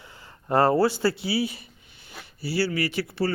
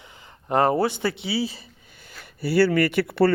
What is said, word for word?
А ось такий герметик